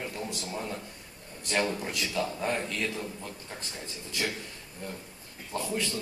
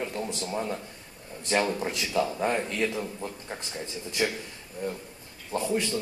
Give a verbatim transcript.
Дома Сумана взял и прочитал, да, и это, вот, как сказать, это человек плохой, что